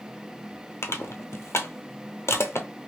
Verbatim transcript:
(no speech)